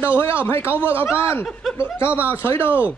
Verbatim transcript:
Đầu hơi ẩm hay cáu vợ cáu con. Cho vào sấy đầu.